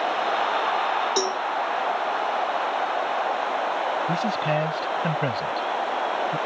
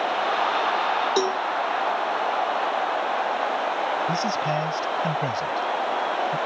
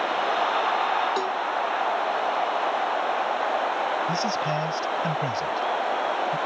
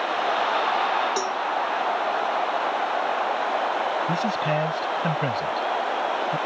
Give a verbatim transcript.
This is past and present.